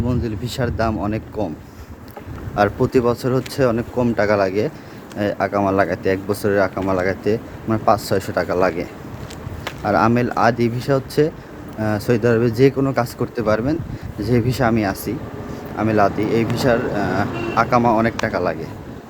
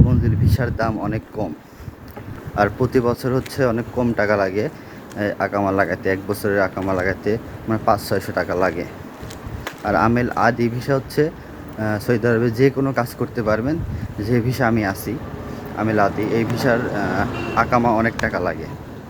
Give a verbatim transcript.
মঞ্জুরি ভিসার দাম অনেক কম, আর প্রতি বছর হচ্ছে অনেক কম টাকা লাগে আকামা লাগাতে। এক বছরের আকামা লাগাতে মানে পাঁচ ছয়শো টাকা লাগে। আর আমেল আদি ভিসা হচ্ছে সৌদি আরবে যে কোনো কাজ করতে পারবেন। যে ভিসা আমি আছি আমেল আদি, এই ভিসার আকামা অনেক টাকা লাগে।